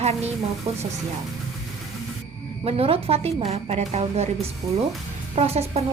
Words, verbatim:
rohani maupun sosial. Menurut Fatima, pada tahun dua ribu sepuluh, proses penulisan